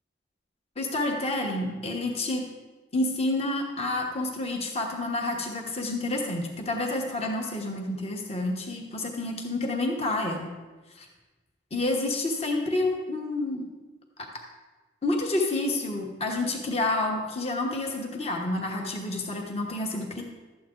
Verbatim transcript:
O storytelling, ele te ensina a construir de fato uma narrativa que seja interessante, porque talvez a história não seja muito interessante, você tenha que incrementar ela. E existe sempre um. Muito difícil a gente criar algo que já não tenha sido criado, uma narrativa de história que não tenha sido criada.